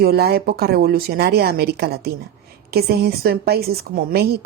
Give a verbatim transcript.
dio la época revolucionaria de América Latina, que se gestó en países como México